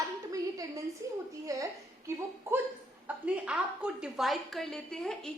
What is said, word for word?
parent में ये tendency होती है कि वो खुद अपने आप को डिवाइड कर लेते हैं एक